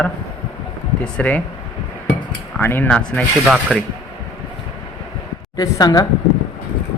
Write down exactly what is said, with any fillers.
तिसरे आणि नाचण्याची भाकरी. टेस्ट सांगा.